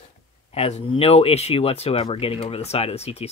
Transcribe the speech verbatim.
has no issue whatsoever getting over the side of the C T